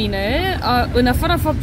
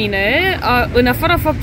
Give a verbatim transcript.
Uh, în afara faptului